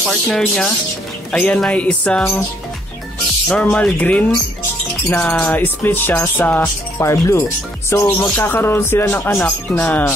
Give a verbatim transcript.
partner niya. Ayan ay isang normal green na split siya sa far blue. So magkakaroon sila ng anak na